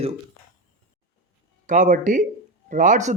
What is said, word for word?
కాబట్టి రాడ్స్